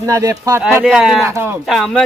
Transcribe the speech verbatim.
ના દે ફાટ ફાટ નાખાવ.